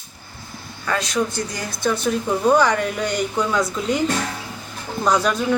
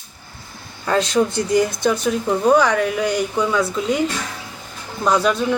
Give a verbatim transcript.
আর সবজি দিয়ে চচ্চড়ি করব। আর এলো এই কই মাছগুলি ভাজার জন্য